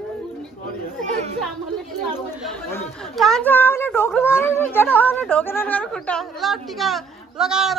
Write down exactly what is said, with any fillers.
कान्छा आउने ढोक्नु पर्यो नि, जेठा आउने ढोकेर गरेर खुट्टा ल टिका लगाएर